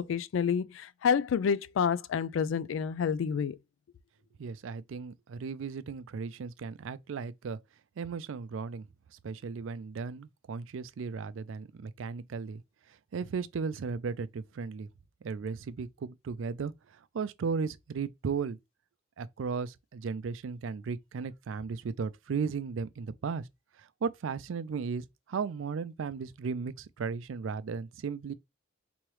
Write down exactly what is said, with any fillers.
occasionally help bridge past and present in a healthy way. Yes, I think revisiting traditions can act like uh, emotional grounding, especially when done consciously rather than mechanically. A festival celebrated differently, a recipe cooked together, or stories retold across generation can reconnect families without freezing them in the past. What fascinates me is how modern families remix tradition rather than simply